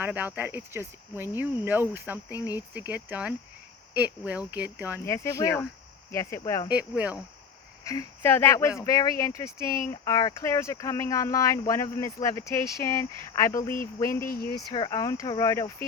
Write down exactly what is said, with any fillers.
Not about that. It's just when you know something needs to get done, it will get done. Yes, it here. will. Yes, it will. It will. So that it was will. very interesting. Our clairs are coming online. One of them is levitation. I believe Wendy used her own toroidal field.